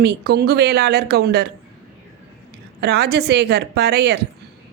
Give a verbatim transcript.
Kongu Vellalar counter. Rajasekar Paraiyar.